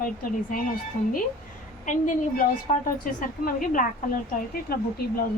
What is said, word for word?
వైట్తో design వస్తుంది. And దీనికి blouse part వచ్చేసరికి మనకి బ్లాక్ కలర్తో అయితే ఇట్లా బుటీ బ్లౌజ్